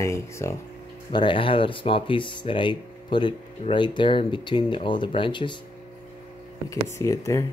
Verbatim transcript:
So, but I have a small piece that I put it right there in between all the branches. You can see it there.